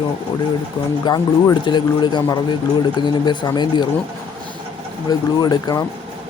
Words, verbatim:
ഓടി എടുക്കണം. ഞാൻ ഗ്ലൂ എടുത്തില്ല, ഗ്ലൂ എടുക്കാൻ മറന്നു. ഗ്ലൂ എടുക്കുന്നതിന് മുമ്പേ സമയം തീർന്നു. നമ്മൾ ഗ്ലൂ എടുക്കണം.